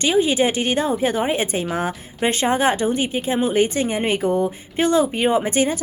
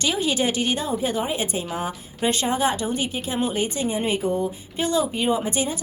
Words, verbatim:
တရုတ်ရေတပ်ဒီဒေသကိုဖျက်သွားတဲ့အချိန်မှာရုရှားကဒုံးကျည်ပစ်ခတ်မှုလေ့ကျင့်ခန်းတွေကိုပြုတ်လုပြီးတော့မကျေနပ်